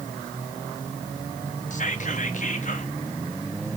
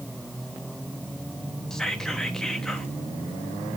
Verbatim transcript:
Seiko Mexico.